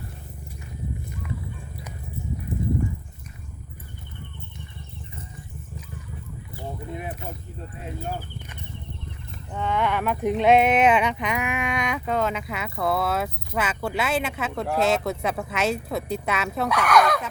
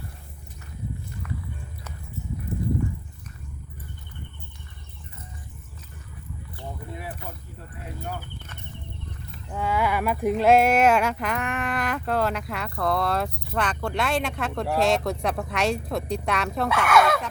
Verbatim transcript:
บอกกันนี่แหละพอขี่ตัวแทนเนาะมาถึงแล้วนะคะก็นะคะขอฝากกดไลค์นะคะกดแชร์กดซับสไครบ์กดติดตามช่องตาโอย